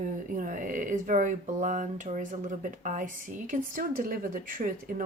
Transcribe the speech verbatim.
you know, is very blunt or is a little bit icy. You can still deliver the truth in a